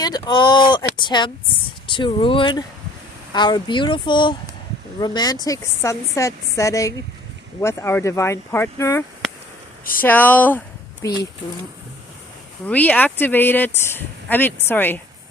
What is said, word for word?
And all attempts to ruin our beautiful romantic sunset setting with our divine partner shall be reactivated. I mean, sorry,